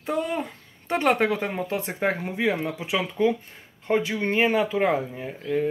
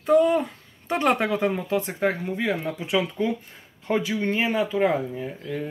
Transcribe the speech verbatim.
to, to dlatego ten motocykl, tak jak mówiłem na początku, chodził nienaturalnie.